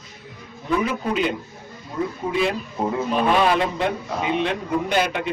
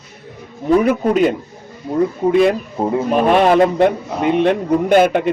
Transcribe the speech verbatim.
മുഴുക്കുടിയൻ മുഴുക്കുടിയൻ മഹാ അലമ്പൻ വില്ലൻ ഗുണ്ട അട്ടക്ക്